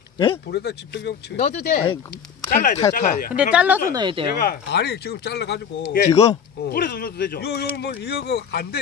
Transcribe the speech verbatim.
예? 불에다 집등경치. 넣어도 돼. 아니, 잘라야 돼, 잘라야 돼. 근데 잘라서 넣어야 돼요. 아니 지금 잘라가지고. 예. 지금? 어. 불에도 넣어도 되죠. 요, 요, 뭐 이거 안 돼.